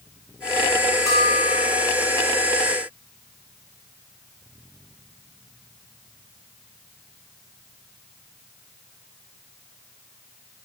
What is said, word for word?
(no speech)